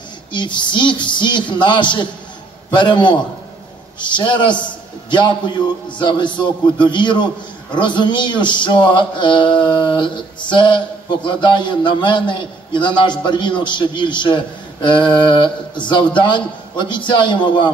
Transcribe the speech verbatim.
і всіх-всіх наших перемог. Ще раз дякую за високу довіру. Розумію, що е, це покладає на мене і на наш Барвінок ще більше е, завдань. Обіцяємо вам,